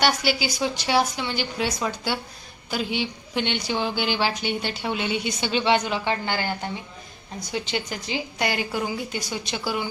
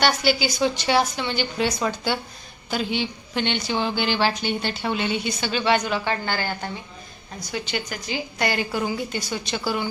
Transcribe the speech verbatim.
असले की स्वच्छ असलं म्हणजे फ्रेश वाटतं. तर ही फिनेलची वगैरे बाटली इथं ठेवलेली ही सगळी बाजूला काढणार आहे आता मी आणि स्वच्छतेची तयारी करून घेते. स्वच्छ करून